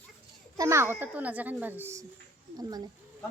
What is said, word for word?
তা মা কথা তো না যেখানে বাড়িছি মানে